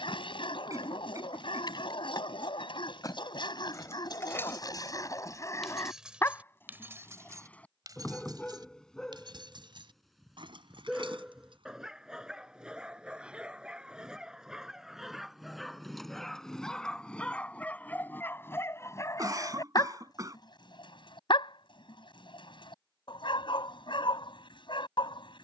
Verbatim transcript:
(no speech)